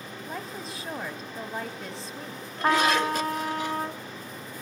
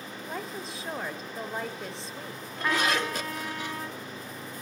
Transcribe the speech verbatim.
Life is short, though life is sweet.